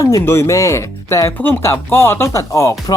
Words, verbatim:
เงินโดยแม่แต่ผู้กำกับก็ต้องตัดออกเพราะ